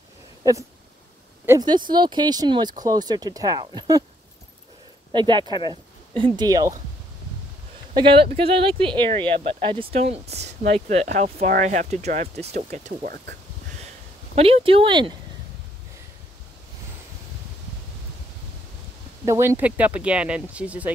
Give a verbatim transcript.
If if this location was closer to town. Like that kind of deal. Like I because I like the area, but I just don't like the how far I have to drive to still get to work. What are you doing? The wind picked up again, and she's just like